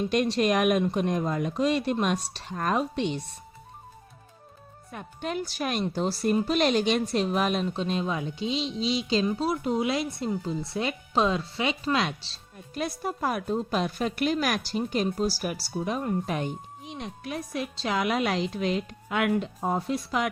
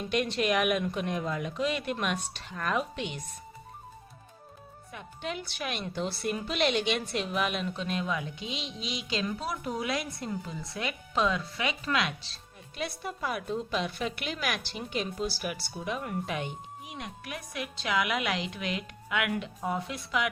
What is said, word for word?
Maintain చేయాలనుకునే వాళ్లకు ఇది must have piece. Subtle షైన్తో simple elegance ఇవ్వాలనుకునే వాళ్ళకి ఈ కెంపు two line simple set perfect match. నెక్లెస్తో పాటు పర్ఫెక్ట్లీ మ్యాచింగ్ కెంపు స్టడ్స్ కూడా ఉంటాయి. ఈ నెక్లెస్ సెట్ చాలా light weight and office party